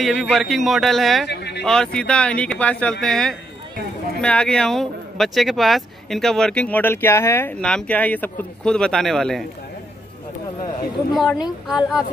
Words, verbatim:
ये भी working model है और सीधा इन्हीं के पास चलते हैं। मैं आ गया हूँ बच्चे के पास। इनका वर्किंग मॉडल क्या है, नाम क्या है, ये सब खुद खुद बताने वाले हैं। Good morning all of